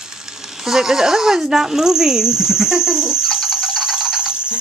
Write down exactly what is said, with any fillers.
Because like, this other one's not moving.